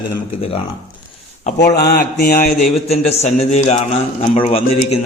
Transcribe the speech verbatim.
നമുക്കിത് കാണാം. അപ്പോൾ ആ അഗ്നിയായ ദൈവത്തിൻ്റെ സന്നിധിയിലാണ് നമ്മൾ വന്നിരിക്കുന്നത്.